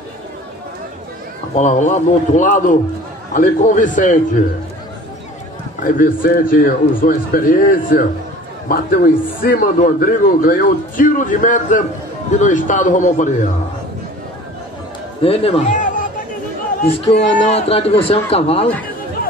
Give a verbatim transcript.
A bola lá no outro lado, ali com o Vicente. Aí Vicente usou a experiência, bateu em cima do Rodrigo, ganhou o tiro de meta e no estado Romão Faria. Ei, Neymar, diz que o anão atrás de você é um cavalo.